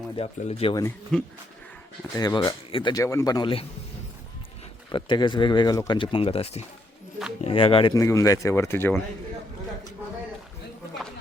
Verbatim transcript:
मध्ये आपल्याला जेवण आहे. आता हे बघा इथं जेवण बनवले. प्रत्येकच वेगवेगळ्या लोकांची पंगत असते. या गाडीतनं घेऊन जायचं आहे वरती जेवण.